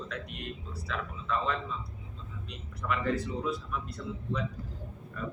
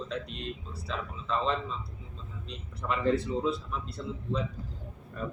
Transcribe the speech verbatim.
tadi secara pengetahuan mampu memahami persamaan garis lurus sama bisa membuat uh,